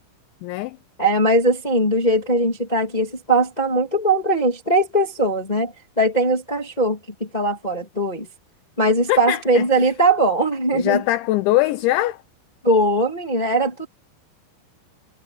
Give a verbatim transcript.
né? É, mas assim, do jeito que a gente tá aqui, esse espaço tá muito bom pra gente. Três pessoas, né? Daí tem os cachorros que fica lá fora, dois. Mas o espaço pra eles ali tá bom. Já tá com dois já? Ô, menina, era tudo